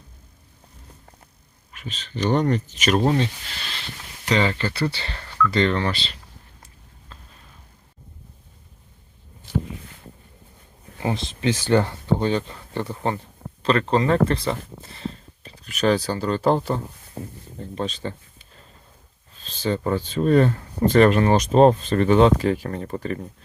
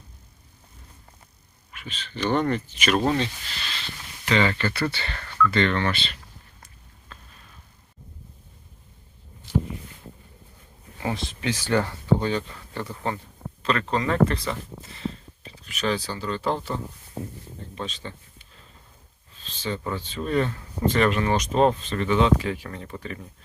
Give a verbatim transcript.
Щось зелений, червоний. Так, а тут дивимось. Ось після того, як телефон приконектився, підключається Android Auto. Як бачите, все працює. Це я вже налаштував собі додатки, які мені потрібні.